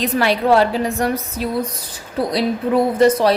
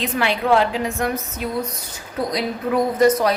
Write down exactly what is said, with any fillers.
These microorganisms used to improve the soil